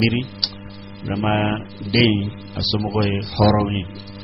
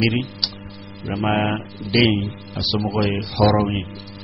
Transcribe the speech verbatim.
mbiri vraiment dey asomo koy xorom yi